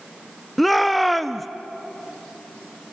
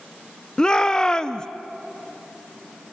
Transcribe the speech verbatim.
Load!